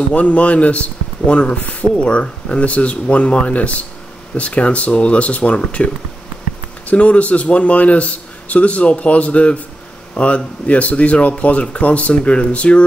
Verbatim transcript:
one minus one over four, and this is one minus, this cancels, that's just one over two. So notice this one minus, so this is all positive, uh, yeah, so these are all positive constant greater than zero.